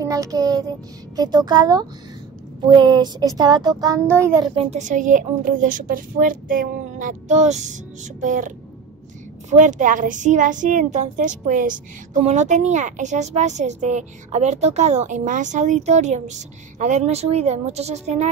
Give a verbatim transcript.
final que, que he tocado, pues estaba tocando y de repente se oye un ruido súper fuerte, una tos súper fuerte, agresiva así. Entonces pues como no tenía esas bases de haber tocado en más auditoriums, haberme subido en muchos escenarios,